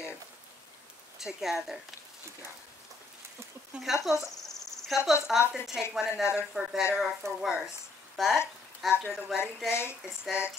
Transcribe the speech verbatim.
Together. Together. Couples, couples often take one another for better or for worse, but after the wedding day, instead